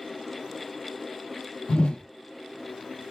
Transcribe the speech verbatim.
(no speech)